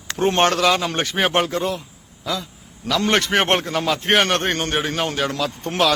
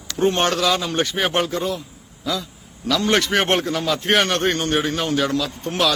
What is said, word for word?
prove ಮಾಡಿದ್ರ ನಮ್ ಲಕ್ಷ್ಮೀ ಹೆಬ್ಬಾಳ್ಕರು ನಮ್ ಲಕ್ಷ್ಮೀ ಹೆಬ್ಬಾಳ್ಕರ್ ನಮ್ಮ ಅತ್ತಿಗೆ ಅನ್ನೋದು ಇನ್ನೊಂದೆರಡು ಇನ್ನೂ ಒಂದೆರಡು ಮಾತು ತುಂಬಾ